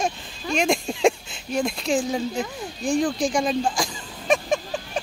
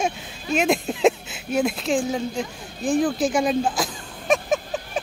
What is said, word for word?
ये देख ये देखे ये यूके का लंडा।